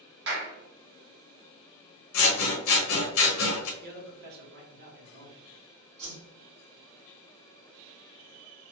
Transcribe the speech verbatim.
The other professor brightened up and nodded.